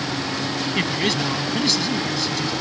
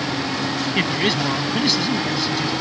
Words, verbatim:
If there is more openness, isn't there?